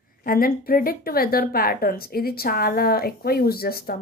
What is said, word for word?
And then predict weather patterns. ఇది చాలా ఎక్కువ యూజ్ చేస్తాం